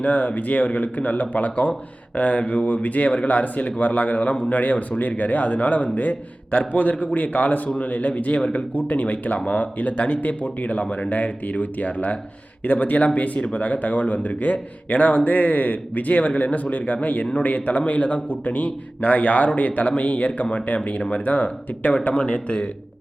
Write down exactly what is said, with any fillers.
விஜய் அவர்களுக்கு நல்ல பழக்கம். விஜய் அவர்கள் அரசியலுக்கு வரலாங்கிறதெல்லாம் முன்னாடியே அவர் சொல்லியிருக்காரு. அதனால வந்து தற்போது இருக்கக்கூடிய கால சூழ்நிலையில் விஜய் அவர்கள் கூட்டணி வைக்கலாமா இல்லை தனித்தே போட்டியிடலாமா ரெண்டாயிரத்தி இருபத்தி ஆறில், இதை பற்றியெல்லாம் பேசியிருப்பதாக தகவல் வந்திருக்கு. ஏன்னா வந்து விஜய் அவர்கள் என்ன சொல்லியிருக்காருன்னா, என்னுடைய தலைமையில் தான் கூட்டணி, நான் யாருடைய தலைமையும் ஏற்க மாட்டேன் அப்படிங்கிற மாதிரி தான் திட்டவட்டமாக நேற்று